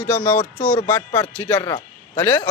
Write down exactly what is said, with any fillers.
mayor চোর বাটপার চিটাররা তাহলে